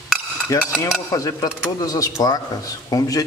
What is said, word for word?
E assim eu vou fazer para todas as placas com o objetivo